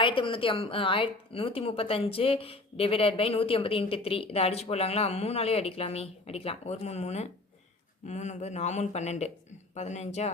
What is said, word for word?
ஆயிரத்தி முந்நூற்றி அம் ஆயிரத்தி நூற்றி முப்பத்தஞ்சு டிவைடட் பை நூற்றி ஐம்பது இன்ட்டு த்ரீ இதை அடிச்சு போடலாங்களா? மூணாலே அடிக்கலாமே, அடிக்கலாம். ஒரு மூணு மூணு மூணு ஒம்பது நாமூணு பன்னெண்டு பதினஞ்சா